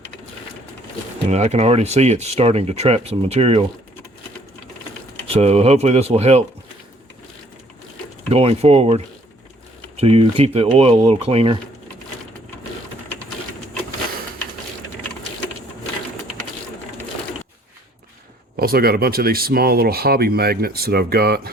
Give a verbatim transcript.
And I can already see it's starting to trap some material. So hopefully this will help going forward to keep the oil a little cleaner. Also got a bunch of these small little hobby magnets that I've got.